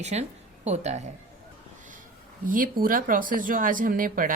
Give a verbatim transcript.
होता है। ये पूरा प्रोसेस जो आज हमने पढ़ा